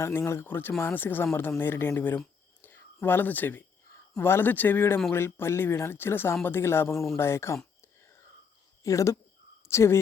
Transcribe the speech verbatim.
നിങ്ങൾക്ക് കുറച്ച് മാനസിക സമ്മർദ്ദം നേരിടേണ്ടി വരും. വലത് ചെവി. വലത് ചെവിയുടെ മുകളിൽ പല്ലി വീണാൽ ചില സാമ്പത്തിക ലാഭങ്ങൾ ഉണ്ടായേക്കാം. ഇടതു ചെവി